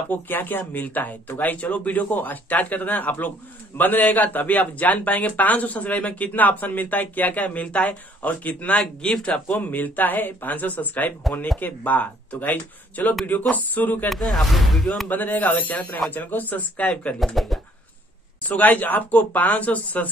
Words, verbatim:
आपको क्या क्या मिलता है। तो गाइस चलो वीडियो को स्टार्ट करते हैं, आप लोग बंद रहेगा तभी आप जान पाएंगे पाँच सौ सब्सक्राइब में कितना ऑप्शन मिलता है, क्या क्या मिलता है और कितना गिफ्ट आपको मिलता है पाँच सौ सब्सक्राइब होने के बाद। तो गाइस चलो वीडियो को शुरू करते हैं, आप लोग वीडियो में बंद रहेगा। अगर चैनल पर चैनल को सब्सक्राइब कर लीजिएगा। सो गाइस आपको पाँच सौ